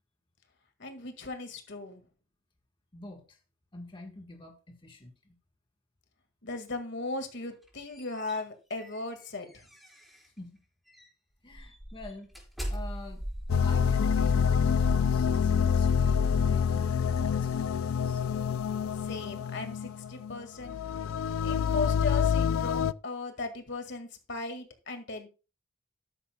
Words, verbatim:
And which one is true? Both. I'm trying to give up efficiently. That's the most you think you have ever said. Well, uh, I can be sixty percent Same. I'm sixty percent imposter syndrome, uh, thirty percent spite, and ten